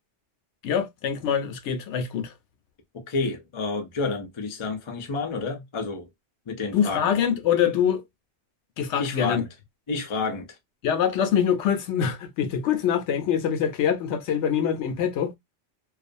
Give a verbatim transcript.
Ja, denk mal, es geht recht gut. Okay, äh, ja, dann würde ich sagen, fange ich mal an, oder? Also mit den Du Fragen. fragend oder du Ich gefragt werden? fragend. Ich fragend. Ja, warte, lass mich nur kurz, bitte kurz nachdenken. Jetzt habe ich es erklärt und habe selber niemanden im Petto.